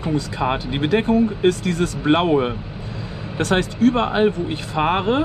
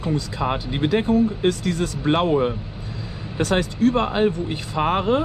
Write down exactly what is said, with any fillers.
Bedeckungskarte. Die Bedeckung ist dieses blaue. Das heißt, überall, wo ich fahre,